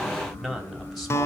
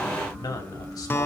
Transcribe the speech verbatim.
none of the small